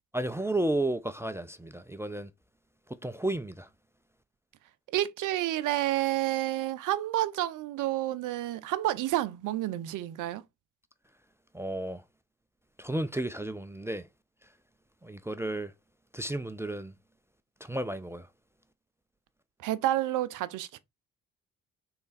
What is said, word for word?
아니, 호불호가 강하지 않습니다. 이거는 보통 호입니다. 일주일에 한 번 정도는, 한 번 이상 먹는 음식인가요? 어, 저는 되게 자주 먹는데, 어, 이거를 드시는 분들은 정말 많이 먹어요. 배달로 자주 시킵니다.